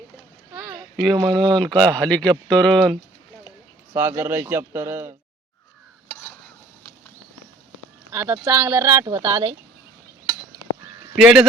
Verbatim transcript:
विमानन काय हेलिकॉप्टरन सागर हेलिकॉप्टर. आता चांगलं राठ होत आलंय पेढे